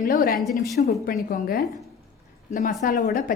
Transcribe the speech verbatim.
ஒரு அஞ்சு நிமிஷம் குக் பண்ணிக்கோங்க. இந்த மசாலாவோட